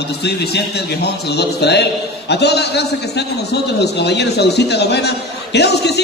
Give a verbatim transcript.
Estoy Vicente, el viejón, saludos para él. A toda la raza que está con nosotros, los caballeros, saludcita a la buena. Queremos que sí.